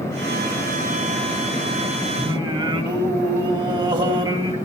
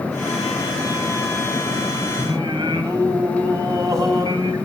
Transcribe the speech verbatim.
(no speech)